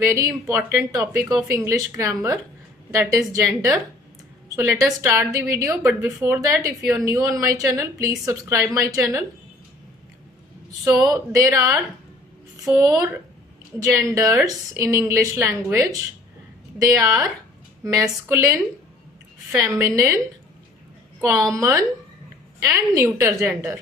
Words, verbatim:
very important topic of English grammar, that is gender. So let us start the video, but before that, if you are new on my channel, please subscribe my channel. So there are four genders in English language. They are masculine, feminine, common and neuter gender.